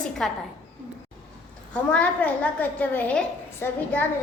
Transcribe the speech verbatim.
सिखाता है। हमारा पहला कर्तव्य है संविधान